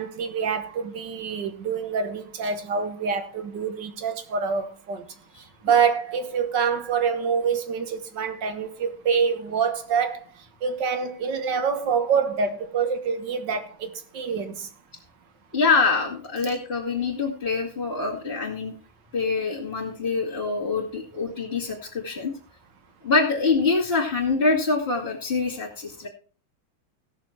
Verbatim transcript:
monthly we have to be doing a recharge, how we have to do recharge for our phones. But if you come for a movies means it's one time. If you pay, you watch that, you can you'll never forget that because it will give that experience. Yeah, like uh, we need to play for uh, I mean pay monthly uh, O T, O T T subscriptions, but it gives uh, hundreds of uh, web series access, right?